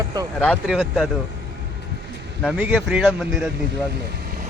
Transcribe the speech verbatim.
ರಾತ್ರಿ ಹೊತ್ತದು ನಮಗೆ ಫ್ರೀಡಮ್ ಬಂದಿರೋದು ನಿಜವಾಗ್ಲೂ.